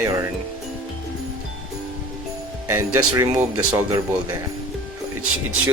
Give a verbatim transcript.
iron and just remove the solder ball there. It, sh it should